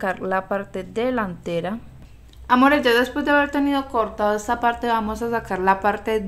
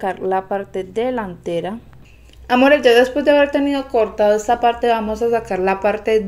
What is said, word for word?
la parte delantera. Amores, ya después de haber tenido cortado esta parte, vamos a sacar la parte